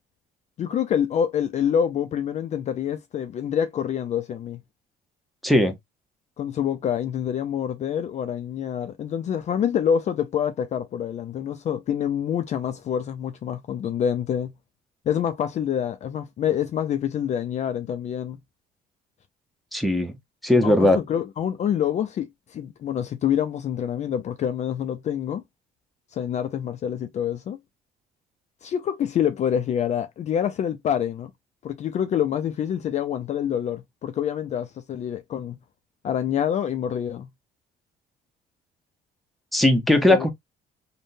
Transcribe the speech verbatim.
Yo creo que el, o- el, el lobo primero intentaría, este, vendría corriendo hacia mí. Sí, Con su boca intentaría morder o arañar. Entonces, realmente el oso te puede atacar por adelante. Un oso tiene mucha más fuerza, es mucho más contundente. Es más fácil de, da- es más, me- es más difícil de dañar eh, también. sí, sí es A un oso verdad. creo, a un, a un lobo si, si, bueno, si tuviéramos entrenamiento, porque al menos no lo tengo, o sea, en artes marciales y todo eso. Sí, yo creo que sí le podrías llegar a, llegar a ser el pare, ¿no? Porque yo creo que lo más difícil sería aguantar el dolor, porque obviamente vas a salir con arañado y mordido. Sí, creo que la, Con, co-